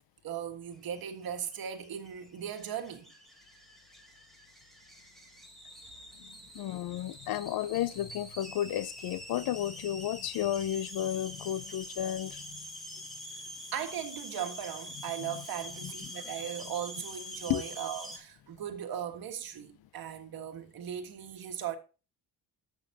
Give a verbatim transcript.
uh, you get invested in their journey. Hmm, I'm always looking for good escape. What about you? What's your usual go-to genre? I tend to jump around. I love fantasy, but I also enjoy a good uh, mystery. And um, lately, histor-